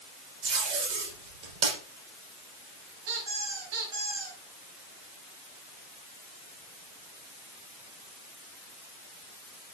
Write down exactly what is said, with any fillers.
(no speech)